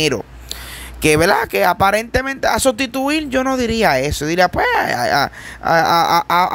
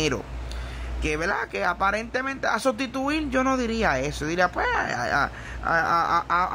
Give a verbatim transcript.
Que, ¿verdad? Que aparentemente a sustituir, yo no diría eso. Diría, pues, a, a, a, a, a